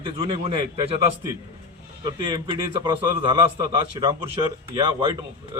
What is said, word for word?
ते जुने गुन्हे त्याच्यात असतील तर ते एमपीडीचा प्रसार झाला असता आज श्रीरामपूर शहर या वाईट